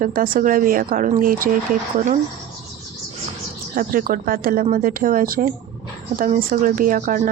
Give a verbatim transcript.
शकता. सगळ्या बिया काढून घ्यायचे एक एक करून. ॲप्रिकॉट पातेल्यामध्ये ठेवायचे. आता मी सगळे बिया काढणार.